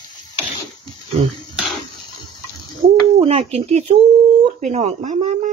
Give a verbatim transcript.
อืมอู้น่ากินที่สุดพี่น้องมามามา